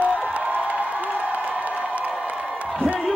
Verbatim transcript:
Can you